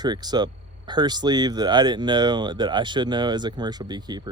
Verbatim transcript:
tricks up her sleeve that I didn't know that I should know as a commercial beekeeper.